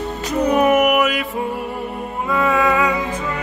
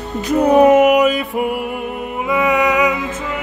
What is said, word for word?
joyful and